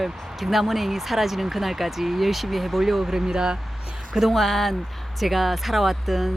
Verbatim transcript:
경남은행이 사라지는 그날까지 열심히 해보려고 그럽니다. 그동안 제가 살아왔던